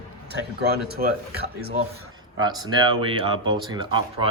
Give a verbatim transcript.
Take a grinder to it, cut these off. Alright, so now we are bolting the upright